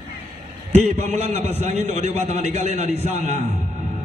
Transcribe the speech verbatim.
Di pamulang apa sangin do di batang di kalian di sana.